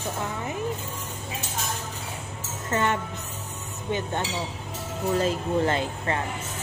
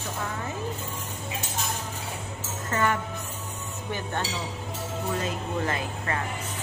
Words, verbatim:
So ay crabs with ano, gulay-gulay crabs.